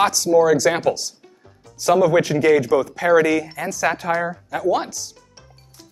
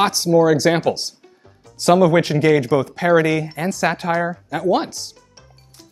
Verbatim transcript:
lots more examples, some of which engage both parody and satire at once.